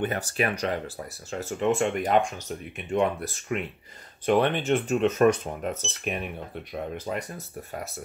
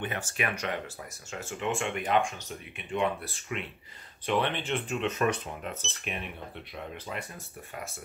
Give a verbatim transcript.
we have scan driver's license, right? So those are the options that you can do on the screen. So let me just do the first one. That's the scanning of the driver's license, the fastest